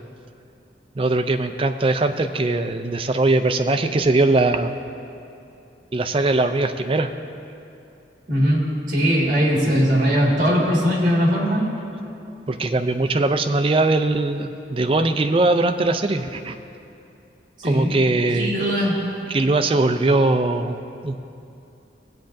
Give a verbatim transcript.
Lo otro que me encanta de Hunter, que el desarrollo de personajes que se dio en la, en la saga de las hormigas quimera. Ujú. Sí, ahí se desarrollan todos los personajes de una forma. Porque cambió mucho la personalidad del, de Gon y Killua durante la serie. Como Sí, sin que duda. Killua se volvió